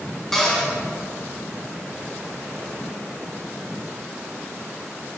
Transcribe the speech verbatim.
(no speech)